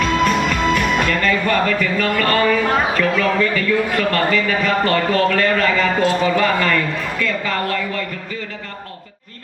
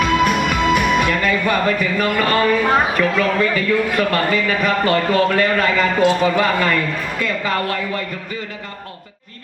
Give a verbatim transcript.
ยังไงฝากไปถึงน้องๆชมรมวิทยุสมัครนิดนะครับปล่อยตัวมาแล้วรายงานตัวก่อนว่าไงแก้วกาวไวไวสมชื่อนะครับ